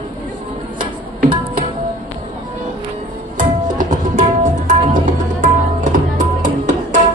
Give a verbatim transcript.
(no speech)